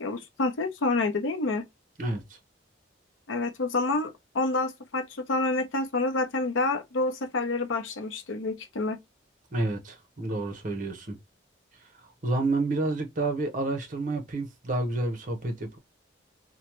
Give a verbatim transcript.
Yavuz Sultan Selim sonraydı değil mi? Evet. Evet, o zaman ondan sonra Fatih Sultan Mehmet'ten sonra zaten bir daha Doğu seferleri başlamıştır büyük ihtimal. Evet, doğru söylüyorsun. O zaman ben birazcık daha bir araştırma yapayım. Daha güzel bir sohbet yapıp